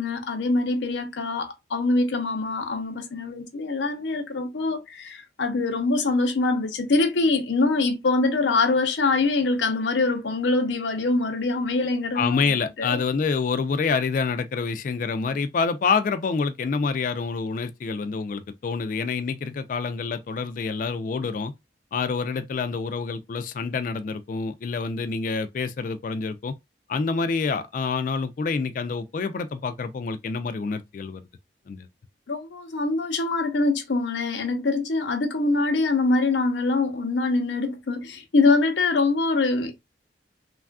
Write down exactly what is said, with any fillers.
அதே மாரி பெரிய அக்கா, அவங்க வீட்ல மாமா, அவங்க பசங்க அப்படின்னு சொல்லி எல்லாருமே இருக்கிறப்போ, அது ரொம்ப சந்தோஷமா இருந்துச்சு. திருப்பி இன்னும் இப்போ வந்துட்டு ஒரு ஆறு வருஷம் ஆயும் எங்களுக்கு அந்த மாரி ஒரு பொங்கலோ, தீபாவளியோ மறுபடியும் அமையலைங்கிறது தான் அமையல. வந்துட்டு அது வந்து ஒரு முறை அரிதா நடக்கிற விஷயங்கிற மாரி, இப்ப அத பார்க்கிறப்போ உங்களுக்கு என்ன மாரியான ஒரு உணர்ச்சிகள் வந்து உங்களுக்கு தோணுது? ஏன்னா, இன்னைக்கு இருக்க காலங்கள்ல தொடர்ந்து எல்லாரும் ஓடுறோம். ஆறு வருடத்துல அந்த உறவுகளுக்குள்ள சண்டை நடந்திருக்கும். இல்ல வந்து நீங்க பேசுறது குறைஞ்சிருக்கும். அந்த மாரி அ ஆனாலும் கூட இன்னைக்கு அந்த புகைப்படத்த பார்க்கிறப்போ உங்களுக்கு என்ன மாரி உணர்ச்சிகள் வருது? அந்த இதுல. ரொம்ப சந்தோஷமா இருக்குன்னு வச்சுக்கோங்களேன். எனக்கு தெரிஞ்சு அதுக்கு முன்னாடி அந்த மாரி நாங்கலாம் ஒண்ணா நின்னு எடுத்து இது வந்துட்டு ரொம்ப ஒரு